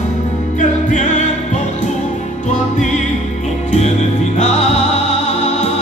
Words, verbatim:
Que el tiempo junto a ti no tiene final.